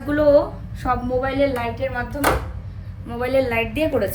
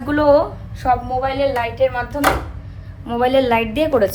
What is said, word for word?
গুলো সব মোবাইলের লাইটের মাধ্যমে মোবাইলের লাইট দিয়ে করেছে।